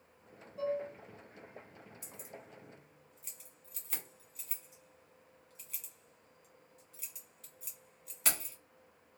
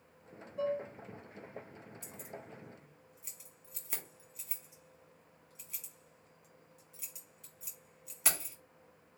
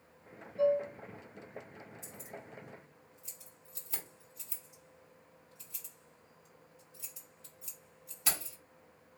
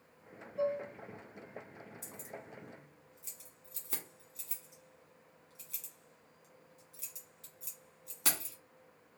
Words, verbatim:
(no speech)